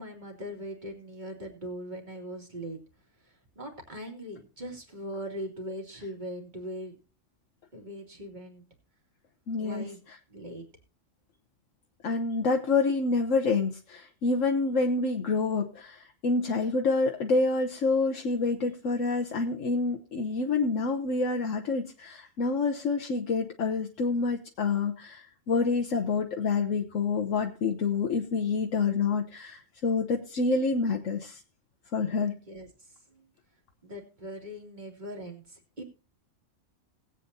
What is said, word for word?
My mother waited near the door when I was late. Not angry, just worried where she went, where where she went, Yes, why late. and that worry never ends, even when we grow up. In childhood, al- day also she waited for us, and in even now we are adults. Now also she get uh, too much uh, worries about where we go, what we do, if we eat or not. So that's really matters for her. Yes, that worry never ends. It